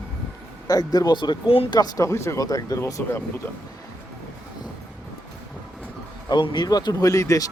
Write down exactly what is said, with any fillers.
এক দেড় বছরে কোন কাজটা হয়েছে গত এক দেড় বছরে আপনি জান? এবং নির্বাচন হইলেই দেশ